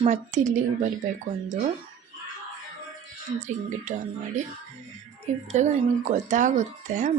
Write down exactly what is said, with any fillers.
ಮತ್ತು ಇಲ್ಲಿಗೆ ಬರಬೇಕು ಒಂದು ಹಿಂಗೆ ಟರ್ನ್ ಮಾಡಿ ಇವಾಗ ನಿಮಗೆ ಗೊತ್ತಾಗುತ್ತೆ